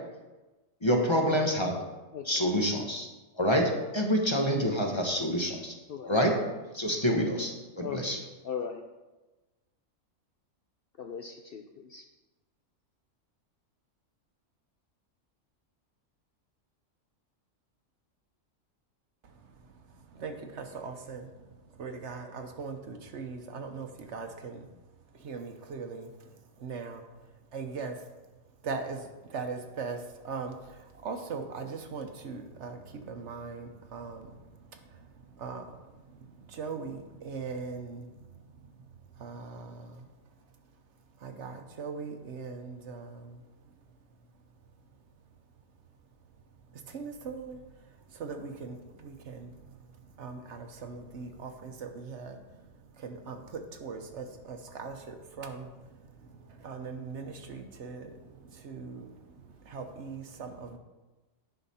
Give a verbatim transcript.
Your problems have solutions. All right? Every challenge you have has solutions. All right? So stay with us. God all bless you. All right. God bless you too, please. Thank you, Pastor Austin. Glory to God. I was going through trees. I don't know if you guys can hear me clearly now. And yes, that is that is best. Um, also, I just want to uh, keep in mind um, uh, Joey and uh, I got Joey and um, is Tina still on there? So that we can we can um, out of some of the offerings that we had can um, put towards a, a scholarship from uh, the ministry to to help ease some of